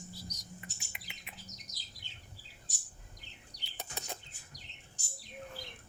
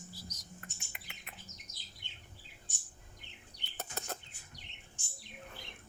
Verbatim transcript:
(no speech)